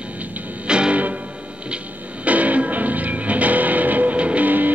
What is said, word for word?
(no speech)